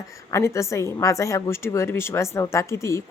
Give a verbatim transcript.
आणि तसंही माझा ह्या गोष्टीवर विश्वास नव्हता की ती